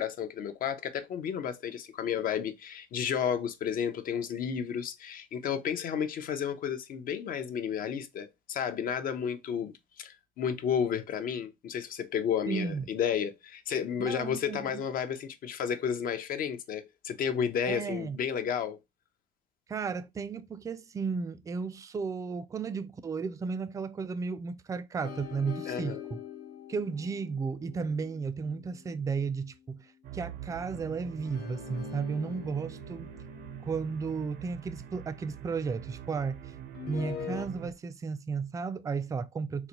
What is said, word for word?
aqui no meu quarto, que até combinam bastante, assim, com a minha vibe de jogos, por exemplo, tem uns livros. Então eu penso realmente em fazer uma coisa, assim, bem mais minimalista, sabe? Nada muito... muito over pra mim. Não sei se você pegou a minha hum. ideia. Você, não, já você tá mais uma vibe, assim, tipo, de fazer coisas mais diferentes, né? Você tem alguma ideia, é. assim, bem legal? Cara, tenho porque, assim, eu sou... Quando eu digo colorido, também não é aquela coisa meio muito caricata, né? Muito circo. O que eu digo, e também eu tenho muito essa ideia de, tipo, que a casa, ela é viva, assim, sabe? Eu não gosto quando tem aqueles, aqueles projetos, tipo, ah, minha casa vai ser assim, assim, assado. Aí, sei lá, compra tudo.